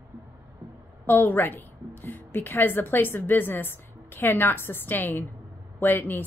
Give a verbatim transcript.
already, because the place of business cannot sustain what it needs